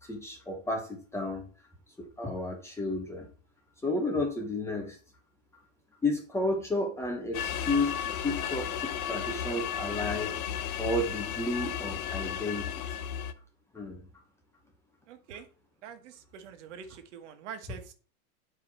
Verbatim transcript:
teach or pass it down to our children. So moving on to the next. Is culture an excuse to keep toxic traditions alive or the glue of identity? Hmm. Okay, that this question is a very tricky one. Why I said